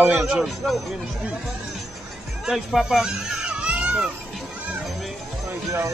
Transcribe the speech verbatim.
No, no, no, no, in the street. Thanks, Papa. Thanks, y'all.